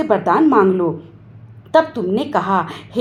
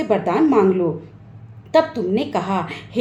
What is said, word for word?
वरदान मांग लो। तब तुमने कहा,